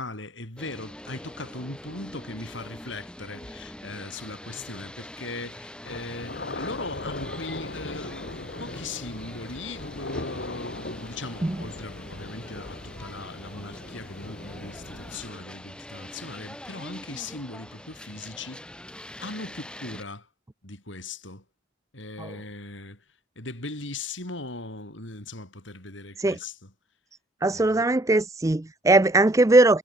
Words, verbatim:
È vero, hai toccato un punto che mi fa riflettere eh, sulla questione, perché eh, loro hanno quei eh, pochi simboli, eh, diciamo, oltre ovviamente a tutta la, la monarchia come istituzione dell'identità nazionale, però anche i simboli proprio fisici hanno più cura di questo. Eh, ed è bellissimo, eh, insomma, poter vedere Sì. questo. Assolutamente sì. È v- anche vero